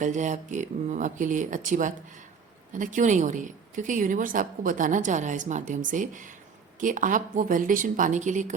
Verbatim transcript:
टल जाए आपके आपके लिए अच्छी बात है ना, क्यों नहीं हो रही है? क्योंकि यूनिवर्स आपको बताना चाह रहा है इस माध्यम से कि आप वो वैलिडेशन पाने के लिए